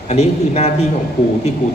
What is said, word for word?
อันนี้คือหน้าที่ของครูที่ครู